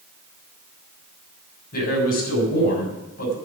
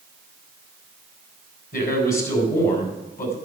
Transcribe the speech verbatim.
The air was still warm, but